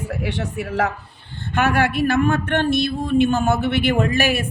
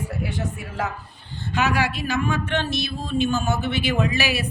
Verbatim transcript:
ಯಶಸ್ಸಿರಲ್ಲ. ಹಾಗಾಗಿ ನಮ್ಮ ಹತ್ರ ನೀವು ನಿಮ್ಮ ಮಗುವಿಗೆ ಒಳ್ಳೆಯ